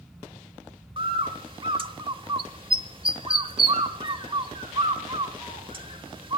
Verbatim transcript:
(no speech)